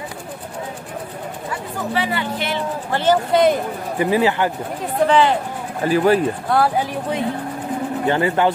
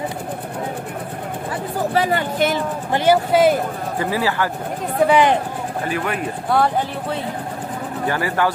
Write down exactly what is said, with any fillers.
ادي سوق بنها الحلو مليان خير. انت منين يا حاجه؟ من السباق. القليوبيه. اه القليوبيه. يعني انت عاوز